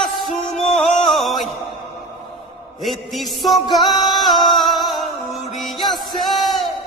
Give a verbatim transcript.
Sumoy eti soga uriya se